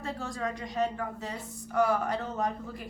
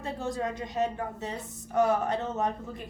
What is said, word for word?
that goes around your head, not this. Uh, I know a lot of people get